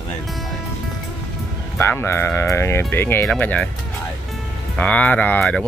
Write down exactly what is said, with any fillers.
tám là tỉa ngay lắm cả nhà. À, rồi đúng